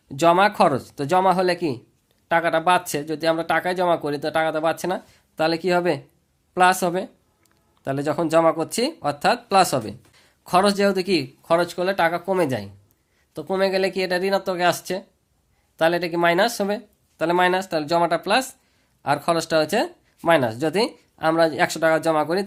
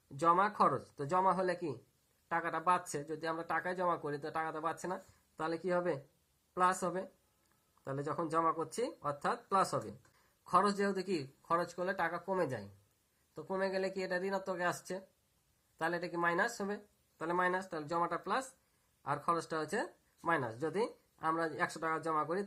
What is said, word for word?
জমা খরচ, তো জমা হলে কি টাকাটা বাড়ছে, যদি আমরা টাকায় জমা করি তো টাকাটা বাড়ছে না, তাহলে কি হবে প্লাস হবে, তাহলে যখন জমা করছি অর্থাৎ প্লাস হবে। খরচ যেহেতু কি খরচ করলে টাকা কমে যায়, তো কমে গেলে কি এটা ঋণাত্মকে আসছে, তাহলে এটা কি মাইনাস হবে, তাহলে মাইনাস, তাহলে জমাটা প্লাস আর খরচটা হচ্ছে মাইনাস। যদি আমরা একশো টাকা জমা করি